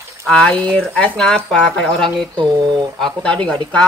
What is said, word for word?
Air es ngapa kayak orang itu? Aku tadi nggak dikasih.